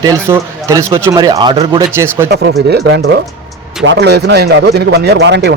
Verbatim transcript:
తెలుసు తెలుసుకోవచ్చు, మరి ఆర్డర్ కూడా చేసుకోవచ్చు. ప్రూఫ్ ఇది గ్రైండర్, వాటర్లో వేసినా ఏం కాదు, దీనికి వన్ ఇయర్ వారంటీ.